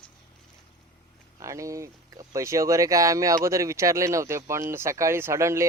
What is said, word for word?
आणि पैसे वगैरे काय आम्ही अगोदर विचारले नव्हते, पण सकाळी सडनली